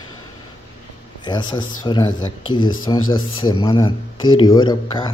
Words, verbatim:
Essas foram as aquisições da semana anterior ao carnaval.